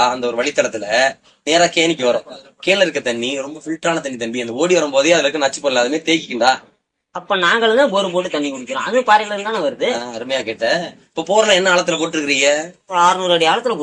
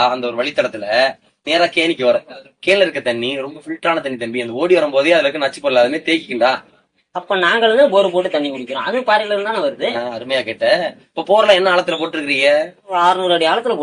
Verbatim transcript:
அந்த ஒரு வழித்தடத்துல நேரா கேணிக்கு வரும். கேணில இருக்க தண்ணி ரொம்ப ஃபில்டரான தண்ணி தம்பி. அந்த ஓடி வரும் போதே அதுல இருக்க நச்சு பொருள் அதுமே தேய்க்கிண்டா. அப்ப நாங்களும் தான் போர் போட்டு தண்ணி குடிக்கிறோம். அது பாறையில இருந்தானே வருது. அருமையா கேட்ட. இப்ப போர்ல என்ன ஆழத்துல போட்டுருக்கீங்க? அறுநூறு அடி ஆழத்துல